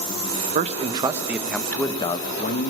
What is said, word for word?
First, entrust the attempt to a dove when you